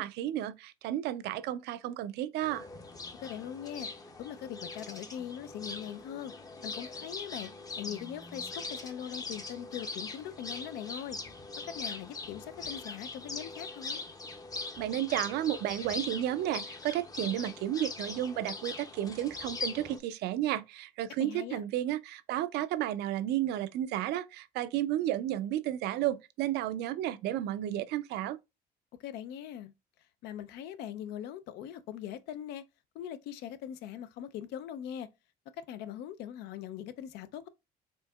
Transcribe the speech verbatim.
hòa khí nữa, tránh tranh cãi công khai không cần thiết đó. OK bạn luôn nha. Đúng là cái việc mà trao đổi riêng nó sẽ nhẹ nhàng hơn. Mình cũng thấy á bạn, là nhiều cái nhóm Facebook hay Zalo đang truyền tin chưa được kiểm chứng rất là nhanh đó bạn ơi. Có cách nào mà giúp kiểm soát cái tin giả trong cái nhóm chat không? Bạn nên chọn á, một bạn quản trị nhóm nè, có trách nhiệm để mà kiểm duyệt nội dung và đặt quy tắc kiểm chứng thông tin trước khi chia sẻ nha. Rồi Cách này khuyến khích hay á. thành viên á, báo cáo cái bài nào là nghi ngờ là tin giả đó và ghim hướng dẫn nhận biết tin giả luôn lên đầu nhóm nè để mà mọi người dễ tham khảo. OK bạn nha. Mà mình thấy á bạn, nhiều người lớn tuổi họ cũng dễ tin nè, cũng như là chia sẻ cái tin giả mà không có kiểm chứng đâu nha. Có cách nào để mà hướng dẫn họ nhận diện cái tin giả tốt không?